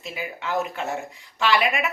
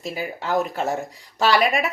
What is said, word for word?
ഇതിൻ്റെ ആ ഒരു കളറ് പാലടയുടെ